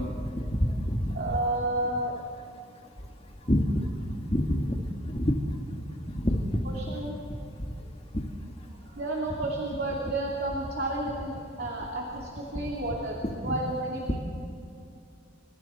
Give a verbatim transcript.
Uh, question. There are no questions, but there are some challenges in uh, access to clean water. While many people